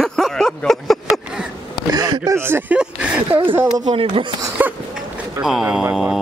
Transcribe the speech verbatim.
Alright, I'm going. That was hella funny, bro. Aww.